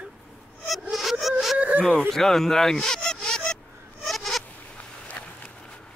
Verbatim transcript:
No, gaan drang.